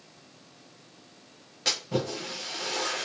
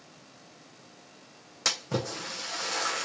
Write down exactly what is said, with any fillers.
(no speech)